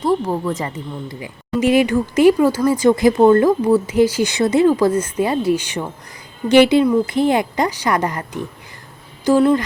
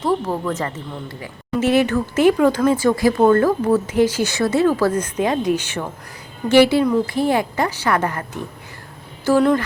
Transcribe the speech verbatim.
বগজাদি মন্দিরে। মন্দিরে ঢুকতেই প্রথমে চোখে পড়ল বুদ্ধের শিষ্যদের উপদেশ দেওয়ার দৃশ্য। গেটের মুখেই একটা সাদা হাতি। তনুর